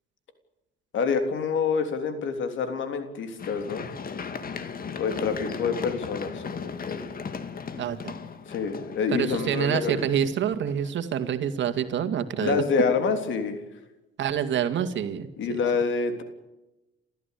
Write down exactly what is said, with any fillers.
Haría como esas empresas armamentistas, ¿no? O de tráfico de personas. Ah, ya. Sí, eh, Pero y esos son tienen re así legales. registro, registro, están registrados y todo, no creo. Las de armas, sí. Ah, las de armas, sí, Y sí, la sí. de